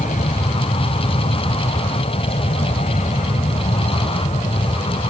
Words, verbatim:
(no speech)